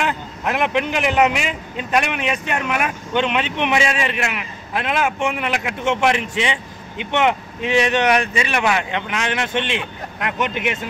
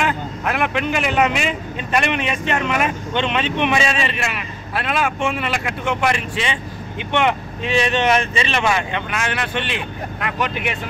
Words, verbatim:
அதனால பெண்கள் எல்லாமே என் தலைவன் எஸ்டிஆர் மேலே ஒரு மதிப்பு மரியாதையாக இருக்கிறாங்க. அதனால அப்போ வந்து நல்லா கட்டுக்கோப்பாக இருந்துச்சு. இப்போ இது இது அது தெரியலப்பா. அப்போ நான் எதுனா சொல்லி நான் கோர்ட்டு கேஸ்